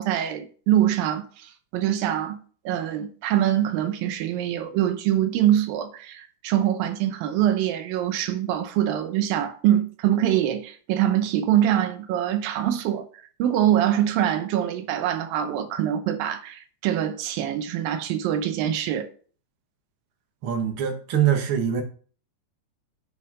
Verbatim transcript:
在路上，我就想，呃，他们可能平时因为有又居无定所，生活环境很恶劣，又食不饱腹的，我就想，嗯，可不可以给他们提供这样一个场所？如果我要是突然中了一百万的话，我可能会把这个钱就是拿去做这件事。哦，你这真的是一位